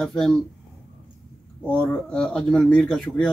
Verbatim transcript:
F M और अजमल मीर का शुक्रिया